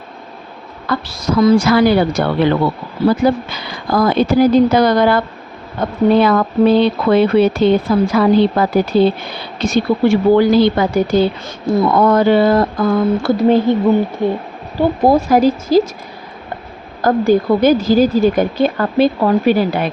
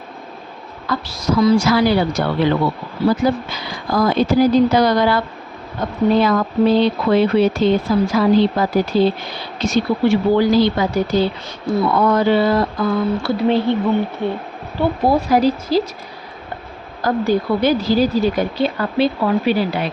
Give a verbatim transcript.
आप समझाने लग जाओगे लोगों को। मतलब इतने दिन तक अगर आप अपने आप में खोए हुए थे, समझा नहीं पाते थे, किसी को कुछ बोल नहीं पाते थे और खुद में ही गुम थे, तो वो सारी चीज़ अब देखोगे धीरे धीरे करके आप में कॉन्फिडेंट आएगा।